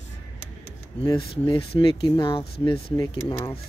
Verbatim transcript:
Miss Miss Mickey Mouse, Miss Mickey Mouse.